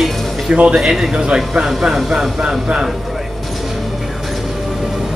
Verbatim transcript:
If you hold it in, it goes like bam, bam, bam, bam, bam.